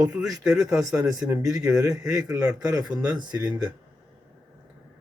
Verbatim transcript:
otuz üç Devlet Hastanesi'nin bilgileri hackerlar tarafından silindi.